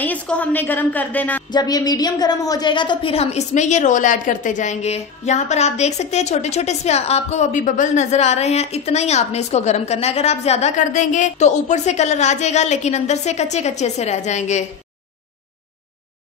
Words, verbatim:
इसको हमने गरम कर देना। जब ये मीडियम गरम हो जाएगा तो फिर हम इसमें ये रोल ऐड करते जाएंगे। यहाँ पर आप देख सकते हैं छोटे छोटे से आपको अभी बबल नजर आ रहे हैं, इतना ही आपने इसको गर्म करना है। अगर आप ज्यादा कर देंगे तो ऊपर से कलर आ जाएगा लेकिन अंदर से कच्चे कच्चे से रह जाएंगे।